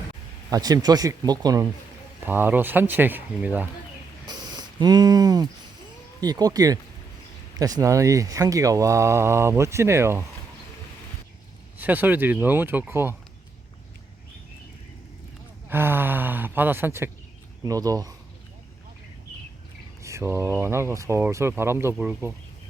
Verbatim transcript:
아침 조식 먹고는 바로 산책입니다. 음, 이 꽃길에서 나는 이 향기가 와 멋지네요. 새소리들이 너무 좋고, 아, 바다 산책로도 시원하고 솔솔 바람도 불고